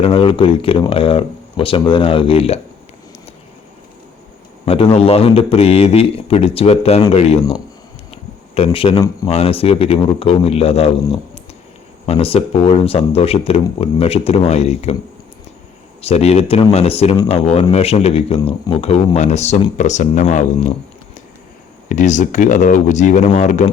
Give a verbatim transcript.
ഘടനകൾക്കൊരിക്കലും അയാൾ വശംവദനാകുകയില്ല. മറ്റൊന്ന്, അള്ളാഹുവിൻ്റെ പ്രീതി പിടിച്ചു പറ്റാനും കഴിയുന്നു. ടെൻഷനും മാനസിക പിരിമുറുക്കവും ഇല്ലാതാകുന്നു. മനസ്സെപ്പോഴും സന്തോഷത്തിലും ഉന്മേഷത്തിലുമായിരിക്കും. ശരീരത്തിനും മനസ്സിനും നവോന്മേഷം ലഭിക്കുന്നു. മുഖവും മനസ്സും പ്രസന്നമാകുന്നു. റിസ്ക് അഥവാ ഉപജീവനമാർഗം